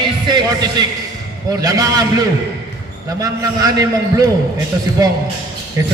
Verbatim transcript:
forty-six. Lamang ang blue. Lamang ng anim ang blue. Ito si Bong.